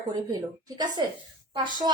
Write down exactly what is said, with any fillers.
করে ফেলো, ঠিক আছে? পাঁচশো